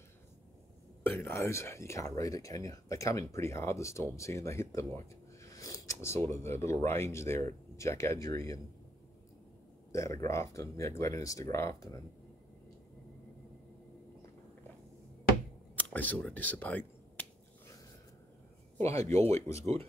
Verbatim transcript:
Who knows? You can't read it, can you? They come in pretty hard, the storms here, and they hit the, like, the sort of the little range there at Jack Adgery and out of Grafton, yeah, Glen Innes to Grafton, and they sort of dissipate. Well, I hope your week was good.